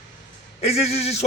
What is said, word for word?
এই যে